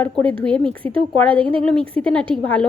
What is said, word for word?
করে ধুয়ে মিক্সিতেও করা যায়, কিন্তু এগুলো মিক্সিতে না ঠিক ভালো